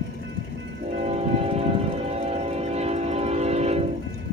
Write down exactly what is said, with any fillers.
(no speech)